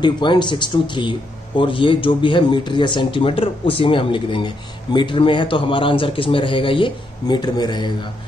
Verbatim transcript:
Thirty point six to three और ये जो भी है मीटर या सेंटीमीटर उसी में हम लिख देंगे। मीटर में है तो हमारा आंसर किस में रहेगा, ये मीटर में रहेगा।